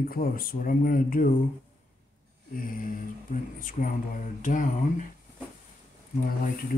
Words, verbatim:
close. So what I'm going to do is bring this ground wire down. What I like to do